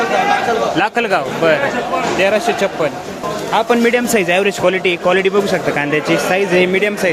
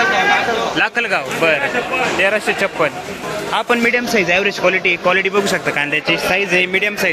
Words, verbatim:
लाखलगाव. बरं, तेराशे छप्पन. हा पण medium size average quality quality बघू शकता. कांद्याची साईज आहे मीडियम साईज.